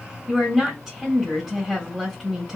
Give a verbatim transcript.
You are not tender to have left me to